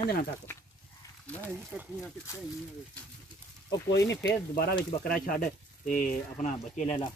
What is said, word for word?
देना तक कोई नहीं फिर दोबारा बकरा छड़ ते अपना बच्चे ले ला।